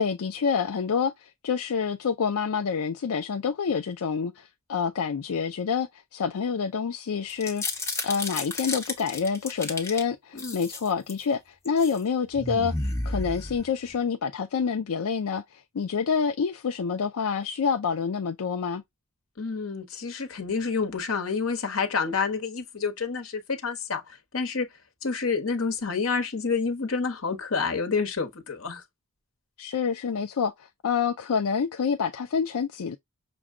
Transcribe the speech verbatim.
对，的确，很多就是做过妈妈的人，基本上都会有这种呃感觉，觉得小朋友的东西是呃哪一天都不敢扔，不舍得扔。没错，的确。那有没有这个可能性，就是说你把它分门别类呢？你觉得衣服什么的话，需要保留那么多吗？嗯，其实肯定是用不上了，因为小孩长大，那个衣服就真的是非常小，但是就是那种小婴儿时期的衣服真的好可爱，有点舍不得。是是没错，嗯，可能可以把它分成几